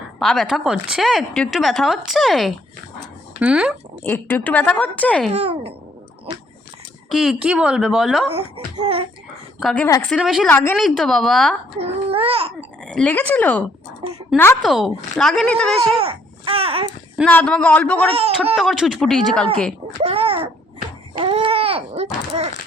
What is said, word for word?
পা ব্যথা করছে? একটু একটু ব্যথা হচ্ছে? হুম একটু একটু ব্যথা করছে? কি কি বলবে বলো? কালকে ভ্যাকসিনও বেশি লাগেনি তো বাবা? লেগেছিল না তো? লাগেনি তো বেশি? না তোমাকে অল্প করে ছোট্ট করে ছুঁচ ফুটিয়েছে কালকে।